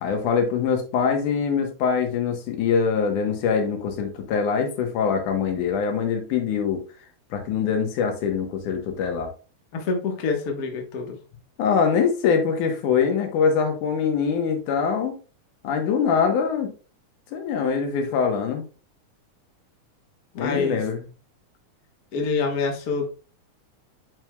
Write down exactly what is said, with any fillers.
Aí eu falei pros meus pais e meus pais denunci... ia denunciar ele no conselho tutelar e foi falar com a mãe dele. Aí a mãe dele pediu para que não denunciasse ele no conselho tutelar. Mas foi por que essa briga toda? Ah, nem sei por que foi, né? Conversava com o menino e tal. Aí do nada, sei não, ele veio falando. Nem me Mas lembro. ele ameaçou